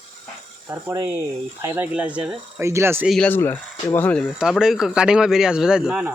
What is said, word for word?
তারপরে fibre glass যাবে, ওই গ্লাস এই গ্লাসগুলো বসানো যাবে, তারপরে কাটিং হয়ে বেরিয়ে আসবে, তাই তো? না না